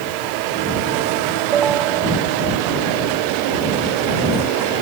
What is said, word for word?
(no speech)